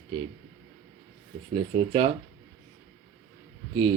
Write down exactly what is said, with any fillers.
उसने सोचा कि